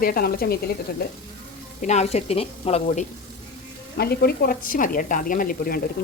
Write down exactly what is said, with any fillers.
ഇതേട്ടാ നമ്മൾ ചെമ്മീത്തിൽ ഇട്ടിട്ടുണ്ട്. പിന്നെ ആവശ്യത്തിന് മുളക് പൊടി, മല്ലിപ്പൊടി കുറച്ച് മതി കേട്ടോ, അധികം മല്ലിപ്പൊടി വേണ്ട. ഒരു